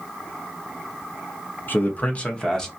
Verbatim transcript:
So the prints unfasten.